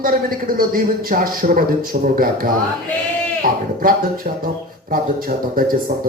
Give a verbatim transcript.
అందరి వినికిడిలో దీవించి ఆశీర్వదించును గాక. ఆమేన్. ప్రార్థన చేద్దాం ప్రార్థన చేద్దాం దయచేసి